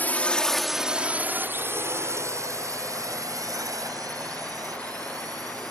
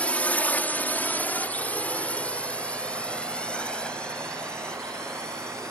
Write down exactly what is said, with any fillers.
(no speech)